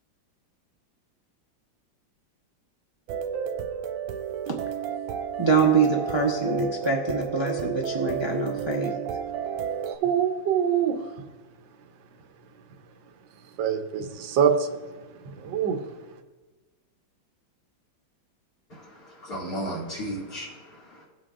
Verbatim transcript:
Don't be the person expecting the blessing, but you ain't got no faith. Ooh. Faith is the substance. Ooh. Come on, teach.